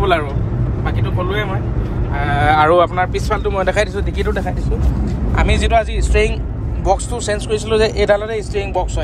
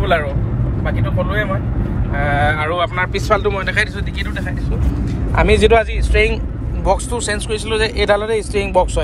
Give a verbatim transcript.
ফুল আৰু বাকিটো কলোৱে মই আৰু আপোনাৰ পিছফালটো মই দেখাই দিছোঁ ডিকিটো দেখাই দিছোঁ আমি যেটো আজি ষ্ট্ৰিং বক্সটো চেঞ্জ কৰিছিলোঁ যে এডালৰে ষ্ট্ৰিং বক্স